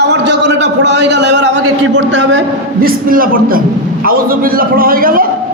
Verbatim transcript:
আমার যখন এটা পড়া হয়ে গেল, এবার আমাকে কি পড়তে হবে? বিসমিল্লাহ পড়তে হবে। আউযু বিল্লাহ পড়া হয়ে গেল,